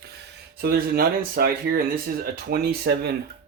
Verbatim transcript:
So there's a nut inside here, and this is a twenty-seven